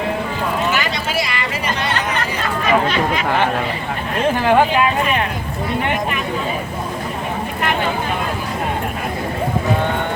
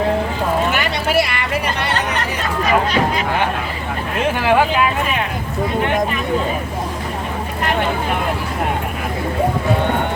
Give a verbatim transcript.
น้ายังไม่ได้อาบเลยนะเออทำไมพักกลางก็เนี่ย